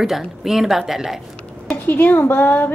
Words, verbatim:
We're done. We ain't about that life. What you doing, Bubby?